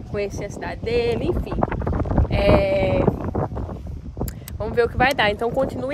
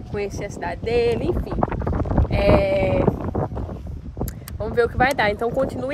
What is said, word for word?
conhecer a cidade dele, enfim. É... Vamos ver o que vai dar. Então continue